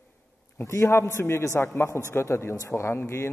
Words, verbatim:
Und die haben zu mir gesagt, mach uns Götter, die uns vorangehen.